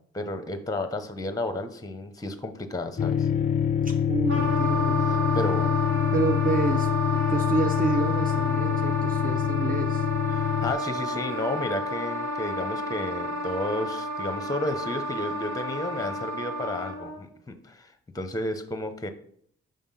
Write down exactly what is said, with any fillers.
Pero el tra- la salida laboral sí, sí es complicada, ¿sabes? Uy, Pero bueno. pero pues tú estudiaste idiomas también, ¿cierto? Estudiaste inglés. Ah, sí, sí, sí, no, mira que, que digamos que todos, digamos, todos los estudios que yo, yo he tenido me han servido para algo. Entonces es como que